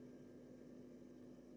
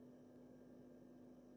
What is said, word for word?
(no speech)